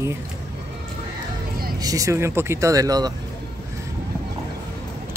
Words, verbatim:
Y sí sube un poquito de lodo.